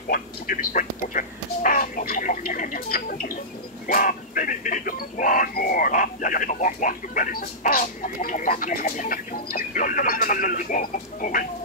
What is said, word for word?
one to give me strength and fortune. Um, well, maybe, maybe just one more, huh? Yeah, yeah, it's a long walk to Venice. Um, oh, oh, wait.